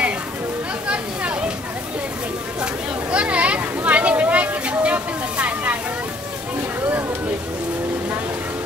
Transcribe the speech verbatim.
ก็แท้เมื่อวานนี้ไปได้กินน้ำเจ้าเป็นสไตล์ไทย